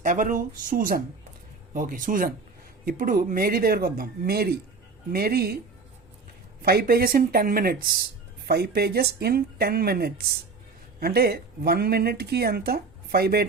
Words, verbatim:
ఎవరు? Susan. Okay, Susan. ఇప్పుడు Mary దగ్గరకు వద్దాం. Mary Mary five pages in ten minutes five pages in ten minutes అంటే one మినిట్కి ఎంత? Five by